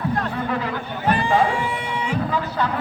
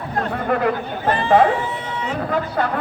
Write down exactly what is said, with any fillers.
জীবনের